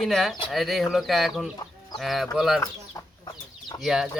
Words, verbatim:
না এটাই হলো এখন বলার ইয়া।